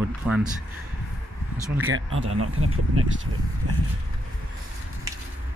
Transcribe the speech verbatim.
wood plant. I just want to get, I don't know, can I put next to it?